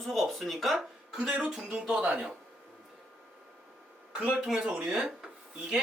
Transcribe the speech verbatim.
요소가 없으니까 그대로 둥둥 떠다녀. 그걸 통해서 우리는 이게